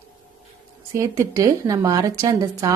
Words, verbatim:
சேர்த்துட்டு நம்ம அரைச்ச அந்த சா